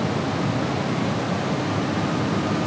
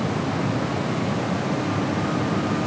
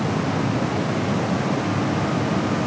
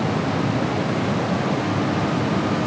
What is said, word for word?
(no speech)